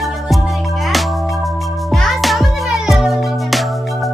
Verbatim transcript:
(no speech)